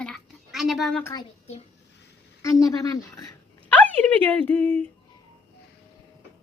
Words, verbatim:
Anne babamı kaybettim. Anne babam yok. Ay yerime geldi.